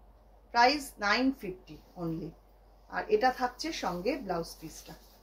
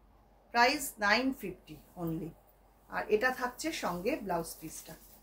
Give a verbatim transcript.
Price nine fifty only. আর এটা থাকছে সঙ্গে ব্লাউজ পিসটা।